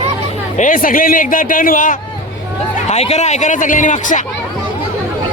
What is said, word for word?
हे सगळ्यांनी एकदा टर्न व्हा. हाय करा हाय करा सगळ्यांनी मागच्या.